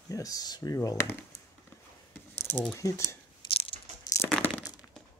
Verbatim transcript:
Yes, re-rolling. All hit.